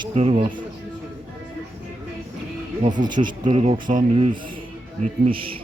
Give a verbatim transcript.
Çeşitleri var. Waffle çeşitleri doksan, yüz, yetmiş.